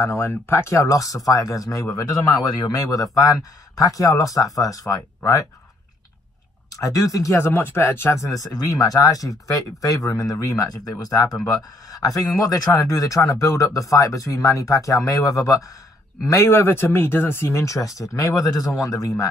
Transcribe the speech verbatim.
And when Pacquiao lost the fight against Mayweather, it doesn't matter whether you're a Mayweather fan, Pacquiao lost that first fight, right? I do think he has a much better chance in this rematch. I actually fa favour him in the rematch if it was to happen. But I think what they're trying to do, they're trying to build up the fight between Manny Pacquiao and Mayweather. But Mayweather, to me, doesn't seem interested. Mayweather doesn't want the rematch.